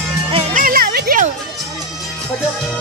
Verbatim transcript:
Eh, ngay lại với điều.